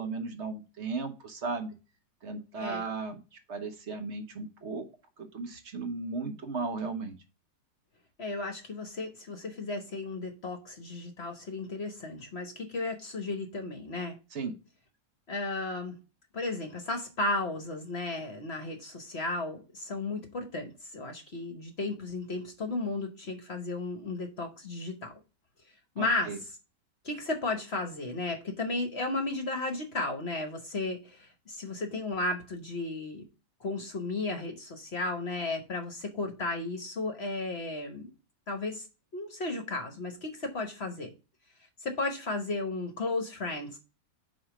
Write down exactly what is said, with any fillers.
pelo menos dar um tempo, sabe, É. tentar espairecer a mente um pouco, porque eu tô me sentindo muito mal realmente. É, eu acho que você se você fizesse aí um detox digital seria interessante, mas o que que eu ia te sugerir também, né, Sim. hã, por exemplo, essas pausas, né, na rede social são muito importantes. Eu acho que de tempos em tempos todo mundo tinha que fazer um um detox digital. Ok. Mas, que que você pode fazer, né, porque também é uma medida radical, né, você se você tem um hábito de consumir a rede social, né, pra você cortar isso, eh, talvez não seja o caso, mas que que você pode fazer? Você pode fazer um close friends.